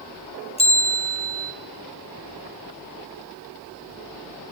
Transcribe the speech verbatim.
(no speech)